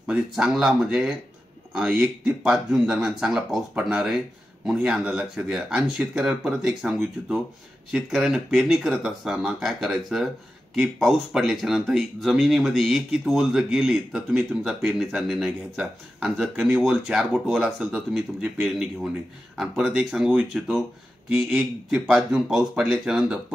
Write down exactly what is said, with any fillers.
मध्ये चांगला म्हणजे एक ते पाच जून दरम्यान चांगला पाऊस पडणार आहे म्हणून हे अंदाज लक्षात घ्या। आणि शेतकऱ्याला परत एक सांगू इच्छितो, शेतकऱ्याने पेरणी करत असताना काय करायचं की पाऊस पडल्याच्या नंतर जमिनीमध्ये एक ओल जर गेली तर तुम्ही तुमचा पेरणीचा निर्णय घ्यायचा, आणि जर कमी ओल चार बोट ओल असेल तर तुम्ही तुमची पेरणी घेऊ नये। आणि परत एक सांगू इच्छितो की एक ते पाच जून पाऊस पडल्याच्या नंतर